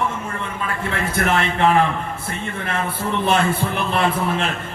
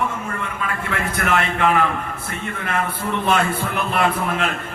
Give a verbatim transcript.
മുഴുവൻ മടക്കി ഭരിച്ചതായി കാണാം. സയ്യിദുനാ റസൂലുള്ളാഹി സ്വല്ലല്ലാഹു അലൈഹി വസല്ലം